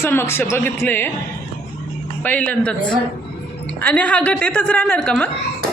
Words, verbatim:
समक्ष बघितले पहिल्यांदाच. आणि हा गट येतच राहणार का मग?